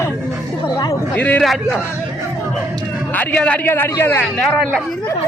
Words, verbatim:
இரு இரு அடிக்காத அடிக்காத அடிக்காத நேரம் இல்லை.